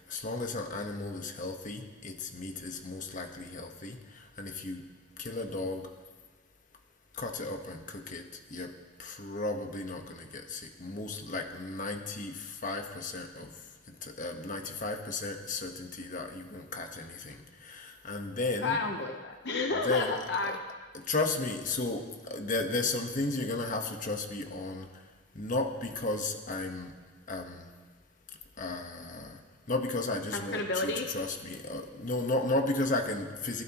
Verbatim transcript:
As long as an animal is healthy, its meat is most likely healthy. And if you kill a dog, cut it up and cook it, you're probably not going to get sick. Most, like ninety-five percent of uh, ninety-five percent certainty that you won't catch anything. And then, I don't believe that. then trust me. So there, there's some things you're gonna have to trust me on, not because I'm um uh not because I just want you to trust me. Uh, no, not not because I can physically